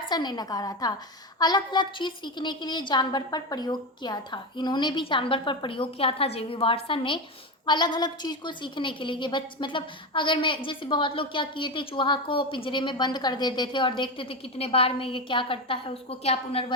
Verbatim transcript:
ने नकारा था। अलग अलग चीज़ सीखने के लिए जानवर पर प्रयोग किया था। इन्होंने भी जानवर पर प्रयोग किया था, जे बी वाटसन ने अलग अलग चीज़ को सीखने के लिए कि बच मतलब अगर मैं जैसे बहुत लोग क्या किए थे, चूहा को पिंजरे में बंद कर देते थे और देखते थे कितने बार में ये क्या करता है, उसको क्या पुनर्वन